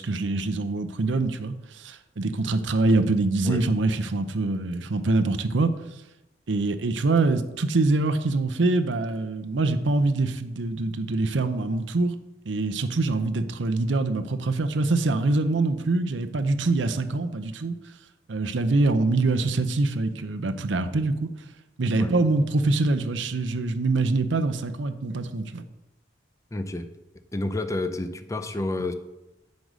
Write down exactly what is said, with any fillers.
que je les, je les envoie au prud'homme, tu vois. Des contrats de travail un peu déguisés, Ouais. enfin bref, ils font un peu, ils font un peu n'importe quoi. Et, et tu vois, toutes les erreurs qu'ils ont fait, bah, moi, j'ai pas envie de les, f- de, de- de- de les faire moi, à mon tour. Et surtout, j'ai envie d'être leader de ma propre affaire. Tu vois, ça, c'est un raisonnement non plus que j'avais pas du tout il y a cinq ans, pas du tout. Euh, je l'avais en milieu associatif avec euh, bah, Poudlard R P, du coup. Mais je l'avais Ouais. pas au monde professionnel, tu vois. Je, je, je m'imaginais pas dans cinq ans être mon patron, tu vois. Ok. Et donc là, t'as- t'es- tu pars sur, euh,